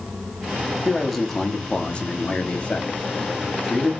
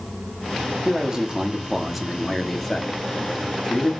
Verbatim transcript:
Here I was inclined to pause and admire the effect. Treated